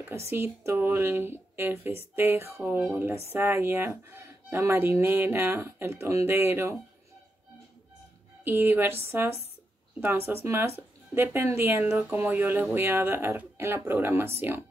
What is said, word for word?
casito, el, el festejo, la saya, la marinera, el tondero y diversas danzas más, dependiendo de cómo yo les voy a dar en la programación.